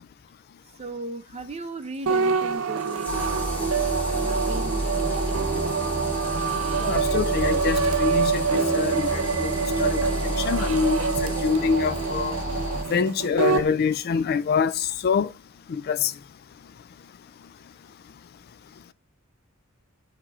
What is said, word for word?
So, have you read anything good lately? I have been meaning to. Oh, absolutely. I just finished this uh, incredible historical fiction and it's a during of uh, French uh, Revolution. I was so impressive.